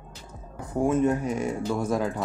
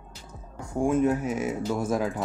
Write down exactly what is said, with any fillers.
phone जो है दो हज़ार अठारह